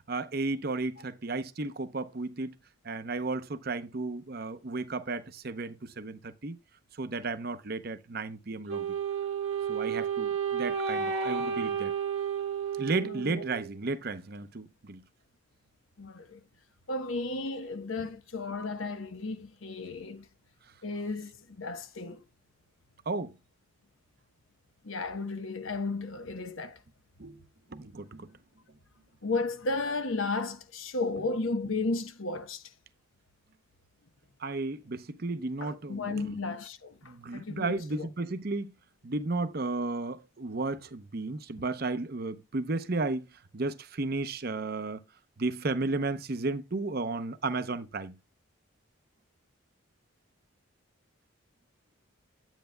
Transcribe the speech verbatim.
uh, eight or eight thirty. I still cope up with it, and I also trying to uh, wake up at seven to seven thirty so that I'm not late at nine p m login. So I have to that kind of I want to delete that late late rising late rising. I have to delete. Moderate. For me, the chore that I really hate is dusting. Oh, Yeah, I would really, I would uh, erase that. good, good. What's the last show you binged watched? I basically did not. One Um, last show that you I binged this watched. basically did not uh, watch binged, but I uh, previously I just finished uh, the Family Man season two on Amazon Prime.